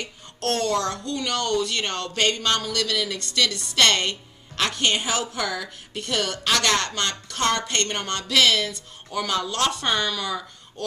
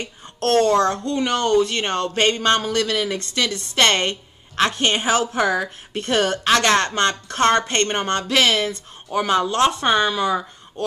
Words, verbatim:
or who knows, you know, baby mama living in an extended stay. I can't help her because I got my car payment on my Benz, or my law firm, or